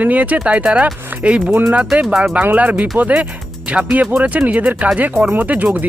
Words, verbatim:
নিয়েছে, তাই তারা এই বন্যাতে বাংলার বিপদে ঝাঁপিয়ে পড়েছে, নিজেদের কাজে কর্মতে যোগ দিয়ে।